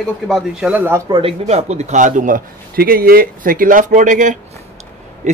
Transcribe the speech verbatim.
उसके बाद इंशाल्लाह लास्ट प्रोडक्ट भी मैं आपको दिखा दूंगा। ठीक है, ये सेकंड लास्ट प्रोडक्ट है।